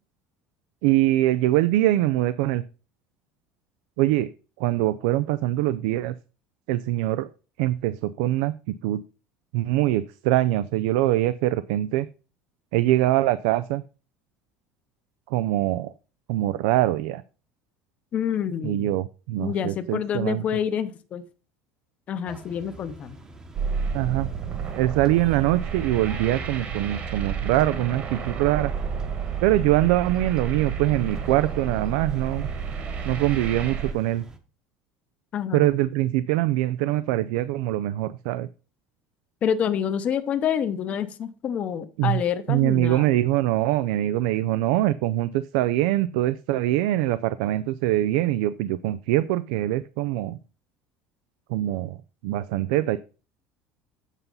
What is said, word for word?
Y llegó el día y me mudé con él. Oye, cuando fueron pasando los días, el señor empezó con una actitud muy extraña. O sea, yo lo veía que de repente él llegaba a la casa como, como raro ya. Y Mm, yo, no ya sé, sé este, por este dónde man puede que- ir esto. Ajá, sígueme contando. Ajá. Él salía en la noche y volvía como, como, como raro, con una actitud rara. Pero yo andaba muy en lo mío, pues en mi cuarto nada más, no, no convivía mucho con él. Pero Ajá. desde el principio el ambiente no me parecía como lo mejor, ¿sabes? Pero tu amigo no se dio cuenta de ninguna de esas como Mm. alertas Mi ni amigo me nada. dijo, no, mi amigo me dijo, no, el conjunto está bien, todo está bien, el apartamento se ve bien, y yo, pues yo confié porque él es como, como bastante detallado.